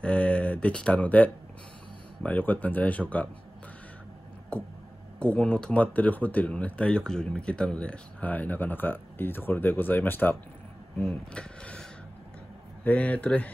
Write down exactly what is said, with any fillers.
えー、できたので、まあ良かったんじゃないでしょうか。こ、ここの泊まってるホテルのね、大浴場にも行けたので、はい、なかなかいいところでございました。うん。えーっとね、